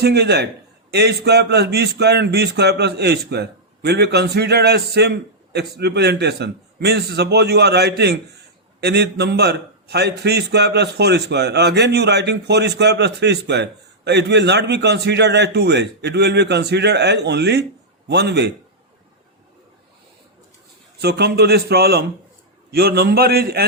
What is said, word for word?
thing is that a square plus b square and b square plus a square will be considered as same representation. Means suppose you are writing any number three square plus four square. Again you writing four square plus three square. It will not be considered as two ways. It will be considered as only one way. So come to this problem. Your number is n